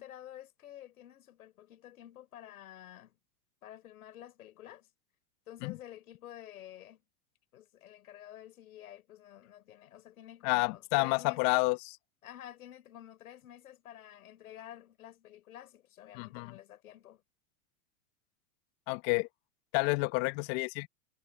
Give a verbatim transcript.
enterado es que tienen súper poquito tiempo para, para filmar las películas. Entonces el equipo de, pues el encargado del C G I, pues no, no tiene, o sea, tiene como Ah, estaban más meses. apurados. Ajá, tiene como tres meses para entregar las películas y pues obviamente no Ujú. les da tiempo. Aunque tal vez lo correcto sería decir